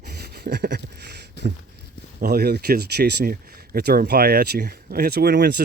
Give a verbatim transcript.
All the other kids are chasing you. They're throwing pie at you. It's a win-win situation.